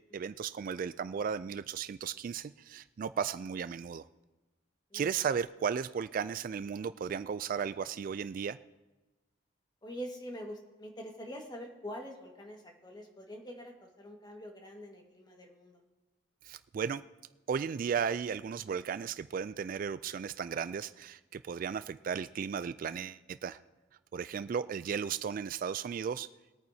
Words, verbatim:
eventos como el del Tambora de mil ochocientos quince no pasan muy a menudo. ¿Quieres saber cuáles volcanes en el mundo podrían causar algo así hoy en día? Oye, sí, me gus- me interesaría saber cuáles volcanes actuales podrían llegar a causar un cambio grande en el clima del mundo. Bueno, hoy en día hay algunos volcanes que pueden tener erupciones tan grandes que podrían afectar el clima del planeta. Por ejemplo, el Yellowstone en Estados Unidos